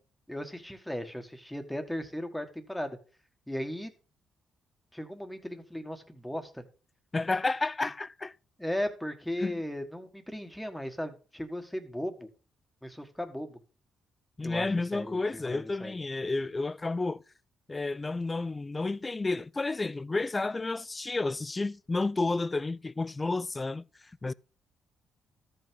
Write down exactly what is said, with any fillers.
Eu assisti Flash, eu assisti até a terceira ou quarta temporada. E aí, chegou um momento ali que eu falei, nossa, que bosta. É, porque não me prendia mais, sabe? Chegou a ser bobo. Começou a ficar bobo. Eu É a acho, mesma sério, coisa, eu desenrolar série. também. é, Eu, eu acabo é, não, não, não entendendo. Por exemplo, Grey's Anatomy eu assisti, eu assisti não toda também, porque continuou lançando.